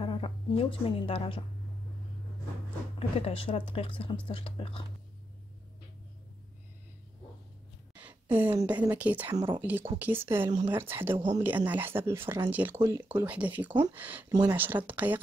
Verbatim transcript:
حرارة مية وثمانين درجة، هكاك عشرة دقائق حتى خمسطاش دقيقة. من بعد ما كيتحمروا لي كوكيز، المهم غير تحضروهم لان على حساب الفران ديال كل كل وحده فيكم، المهم عشرة دقائق